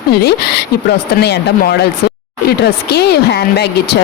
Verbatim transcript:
ఇది ఇప్పుడు వస్తున్నాయంట మోడల్స్. ఈ డ్రెస్కి హ్యాండ్ బ్యాగ్ ఇచ్చారు.